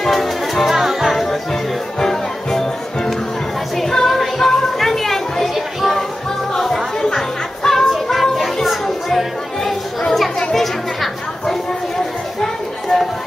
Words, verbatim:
谢谢。那边先把它带给大家一起玩，讲得非常的好。